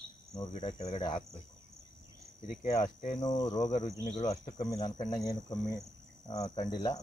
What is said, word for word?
ನೂರು ಗಿಡ ಕೆಳಗಡೆ ಹಾಕಬೇಕು. ಇದಕ್ಕೆ ಅಷ್ಟೇನು ರೋಗ ರುಜಿನಗಳು ಅಷ್ಟು ಕಮ್ಮಿ, ನಾನು ಕಂಡಂಗೆ ಏನು ಕಮ್ಮಿ ಕಂಡಿಲ್ಲ.